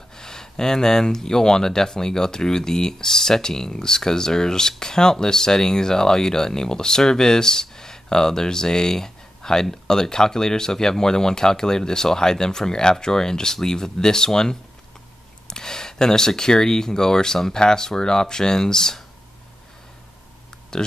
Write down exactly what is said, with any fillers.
And then you'll want to definitely go through the settings, because there's countless settings that allow you to enable the service. Uh, there's a hide other calculators, so if you have more than one calculator, this will hide them from your app drawer and just leave this one. Then there's security. You can go over some password options.